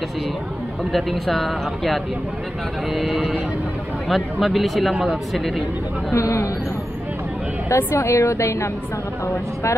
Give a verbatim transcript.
Kasi pagdating sa akyatin, eh, mabilis silang mag-accelerate. Mm-hmm. Tapos yung aerodynamics ng katawan. Para